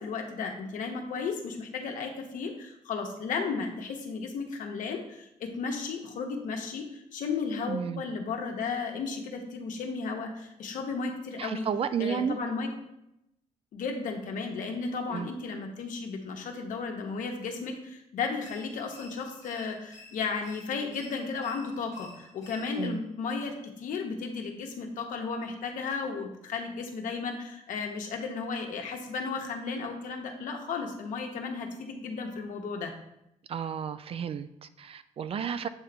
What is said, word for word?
الوقت ده أنتِ نايمة كويس، مش محتاجة لأي كافيين، خلاص لمّا تحسّي إن جسمِك خملان، اتمشّي، اخرجي اتمشّي، شمّي الهوا إمم. اللي برّه ده، امشي كده كتير وشمّي هوا، اشربي مَيّة كتير أوي، هيفوّقني آآ يعني؟ طبعًا المَيّة جدًا كمان، لإن طبعًا إمم. أنتِ لمّا بتمشي بتنشّطي الدورة الدموية في جسمِك، ده بيخلّيكِ أصلًا شخص يعني فايق جدًا كده وعنده طاقة، وكمان إمم. المَيّة الكتير بتدّي للجسم الطاقة اللي هو محتاجها، وبتخلّي الجسم دايمًا آآ مش قادر إن هو ي حاسس بقى إن هو خملان أو الكلام ده، لأ خالص، المَيّة كمان هتفيدِك جدًا في الموضوع ده. آه فهمت، والله